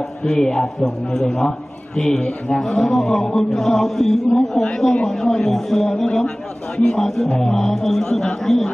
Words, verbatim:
ที่อาจงนี่เลยเนาะที่นั่งแล้วก็ขอบคุณชาวทีมของผมไต้หวันมาเลเซียนะครับที่มาที่มาในสถานที่